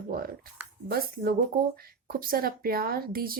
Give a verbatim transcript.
World. बस लोगों को खूब सारा प्यार दीजिए।